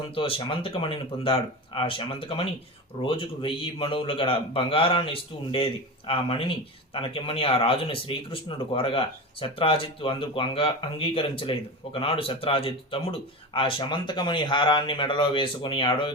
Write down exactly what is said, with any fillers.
తో శమంతకమణిని పొందాడు. ఆ శమంతకమణి రోజుకు వెయ్యి మణువులు గల బంగారాన్ని ఇస్తూ ఉండేది. ఆ మణిని తనకిమ్మని ఆ రాజుని శ్రీకృష్ణుడు కోరగా శత్రాజిత్తు అందుకు అంగా అంగీకరించలేదు. ఒకనాడు శత్రాజిత్తు తమ్ముడు ఆ శమంతకమణి హారాన్ని మెడలో వేసుకుని అడవి